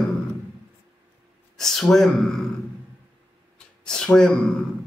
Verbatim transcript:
swim, swim.